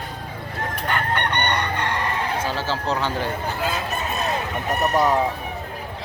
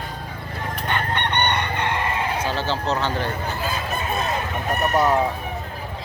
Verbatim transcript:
Sa halagang four hundred. Ang tataba